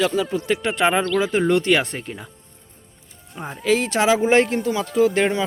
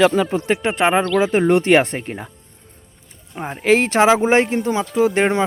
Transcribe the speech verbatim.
আপনার প্রত্যেকটা চারার গোড়াতে লতি আছে কিনা। আর এই চারাগুলাই কিন্তু মাত্র দেড় মাস